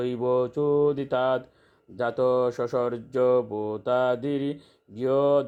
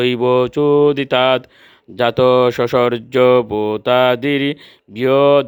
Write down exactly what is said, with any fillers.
চোদিতাৎ জাত সসর্জ বোতাদির বিয়